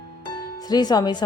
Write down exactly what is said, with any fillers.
Shri Swami